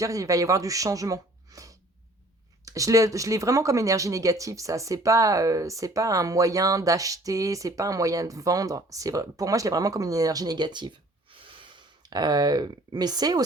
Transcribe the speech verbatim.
il va y avoir du changement. Je l'ai je l'ai vraiment comme énergie négative, ça. C'est pas, euh, c'est pas un moyen d'acheter, c'est pas un moyen de vendre. C'est, pour moi, je l'ai vraiment comme une énergie négative. Euh, mais c'est aussi